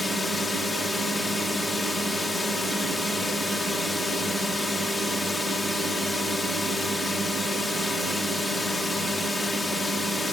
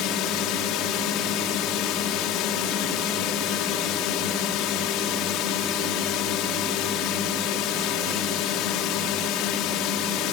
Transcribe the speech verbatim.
(no speech)